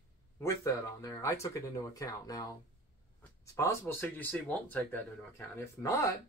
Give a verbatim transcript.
with that on there. I took it into account. Now, it's possible C D C won't take that into account. If not,